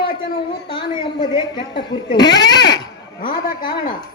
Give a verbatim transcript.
ವಚನವು ತಾನೇ ಎಂಬುದೇ ಕೆಟ್ಟ ಕೃತ್ಯ ಆದ ಕಾರಣ